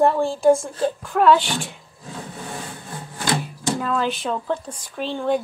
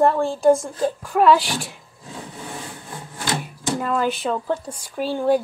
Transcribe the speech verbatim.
That way it doesn't get crushed. Now I shall put the screen lid